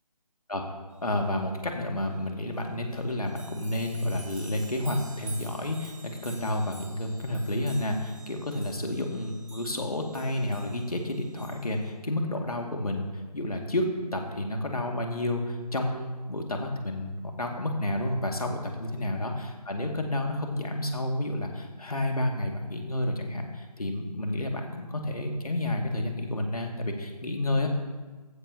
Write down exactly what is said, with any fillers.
Rồi, ờ, và một cái cách nữa mà mình nghĩ là bạn nên thử là bạn cũng nên, gọi là, lên kế hoạch theo dõi, a, cái cơn đau và nghỉ ngơi một cách hợp lý hơn nha. Kiểu, có thể là sử dụng một sổ tay này hoặc là ghi chép trên điện thoại kìa, cái mức độ đau của mình. Ví dụ là trước tập thì nó có đau bao nhiêu, trong buổi tập á thì mình còn đau ở mức nào, đúng hông? Và sau buổi tập như thế nào đó. Và nếu cơn đau nó không giảm sau ví dụ là hai ba ngày bạn nghỉ ngơi rồi chẳng hạn, thì mình nghĩ là bạn cũng có thể kéo dài cái thời gian nghỉ của mình ra. Tại vì nghỉ ngơi á